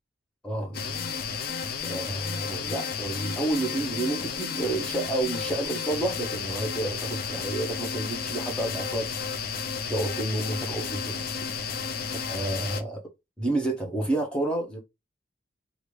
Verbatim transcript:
آه. آه، لأ من أول ما تيجي ممكن تجيب شقة ومش شقة أنت مش هتقعد لوحدك يعني هت هتاخد يعني يقول لك مثلًا دي في حد أربع أفراد، في أوضتين نوم مثلًا أوضتين كده. آآ دي ميزتها، وفيها قرى ز